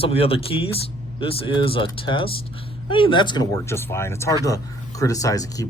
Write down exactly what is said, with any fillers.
some of the other keys. This is a test. I mean, that's going to work just fine. It's hard to criticize a keyboard